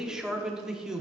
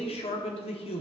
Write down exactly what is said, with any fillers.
sharp into the humor.